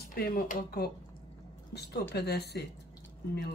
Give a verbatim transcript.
Spijemo oko sto pedeset mililitara.